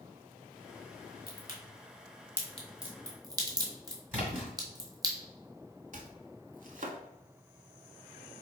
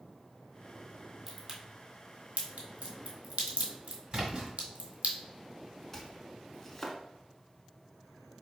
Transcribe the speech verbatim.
(no speech)